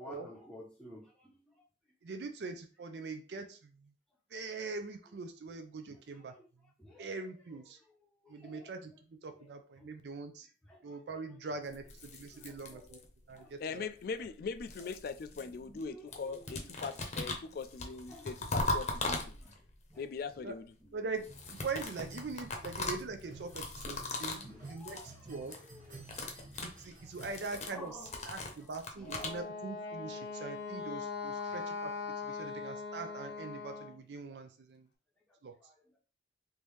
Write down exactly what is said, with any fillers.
One and core two. If they do twenty-four, they may get very close to where Gojo came back. Very close. I mean, they may try to keep it up at that point. Maybe they won't. They will probably drag an episode a little bit longer for and get. Uh, maybe, maybe, maybe if we make Statue's point, they will do a two call, a two part, a two call to do a two part. Maybe that's what no, they will do. But like, the point is like, even if like if they do like a twelve episode, the next twelve, it will either kind of start the battle or never finish it. So I think those those stretch it out so that they can start and end the battle within one season slot.